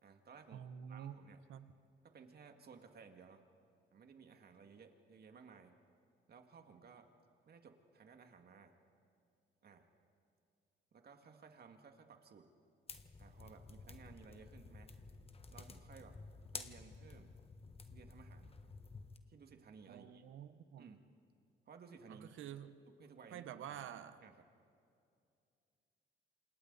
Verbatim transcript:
อ่าตอนแรกขอ๋อองร้านผมเนี่ยครับก็เป็นแค่โซนกาแฟอย่างเดียวเนาะแต่ไม่ได้มีอาหารอะไรเยอะแยะเยอะแยะมากมายแล้วพ่อผมก็ไม่ได้จบทางด้านอาหารมาอ่าแล้วก็ค่อยๆทำค่อยๆปรับสูตรอ่าพอแบบมีพนักงานมีอะไรเยอะขึ้นใช่ไหมเราถึงค่อยแบบไปเรียนเพิ่มเรียนทำอาหารที่ดุสิตธานีอ๋ออะไรอย่างงี้อืมเพราะว่าดุสิตธานีมีอ๋อก็คือทุกเพศทุกวัยให้แบบว่าอ่าครับ